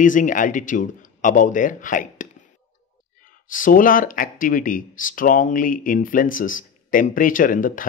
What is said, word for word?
increasing altitude above their height. Solar activity strongly influences temperature in the